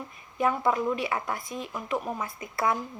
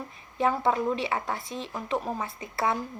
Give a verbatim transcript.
yang perlu diatasi untuk memastikan